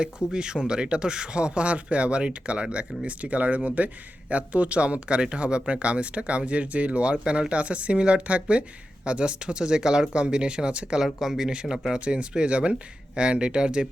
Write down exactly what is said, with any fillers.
খুবই সুন্দর, এটা তো সবার ফেভারিট কালার। দেখেন মিষ্টি কালারের মধ্যে এত চমৎকার এটা হবে আপনার কামিজটা। কামিজের যে লোয়ার প্যানেলটা আছে সিমিলার থাকবে, আর জাস্ট হচ্ছে যে কালার কম্বিনেশন আছে, কালার কম্বিনেশন আপনারা চেঞ্জ পেয়ে যাবেন। অ্যান্ড এটার যে